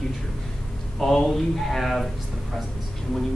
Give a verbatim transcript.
future. All you have is the presence. And when you